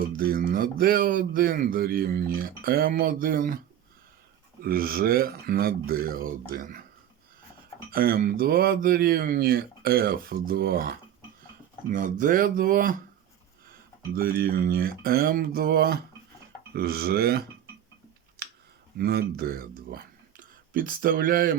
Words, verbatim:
один на де один дорівнює ем один, Ж на де один. ем два дорівнює еф два на де два дорівнює ем два, Ж на де два. Підставляємо